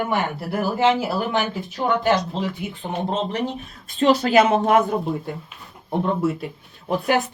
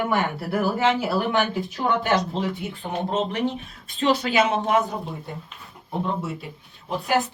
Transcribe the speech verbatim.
Елементи, дерев'яні елементи вчора теж були твіксом оброблені. Все, що я могла зробити, обробити. Оце